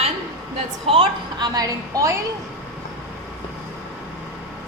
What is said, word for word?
And that's hot. I'm adding oil.